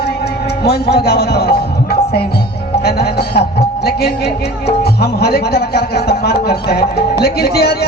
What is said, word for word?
मंच पर गावत हो सही है ना, लेकिन हम हर एक कलाकार का सम्मान करते हैं, लेकिन